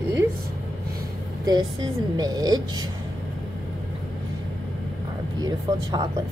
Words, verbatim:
This is Midge, our beautiful chocolate